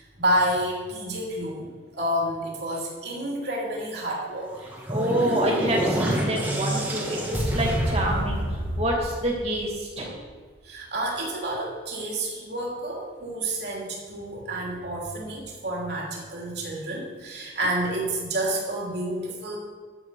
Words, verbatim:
by T J Klune. Um, it was incredibly heartwarming. Oh, I have seen that one too. It looks like charming. What's the gist? Uh, it's about a caseworker who's sent to an orphanage for magical children, and it's just a beautiful